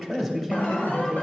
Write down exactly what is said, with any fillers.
Liz, we can't hear you.